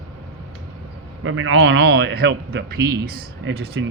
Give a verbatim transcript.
I mean, all in all, it helped the piece. It just didn't